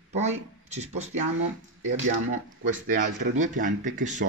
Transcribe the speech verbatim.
Poi ci spostiamo e abbiamo queste altre due piante che sono